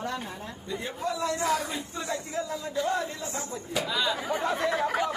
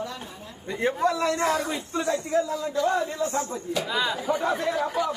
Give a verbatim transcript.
ఎవరినైనా అడుగు ఇత్తులు కచ్చిగా వెళ్ళాలంటే నీళ్ళ సంపత్తి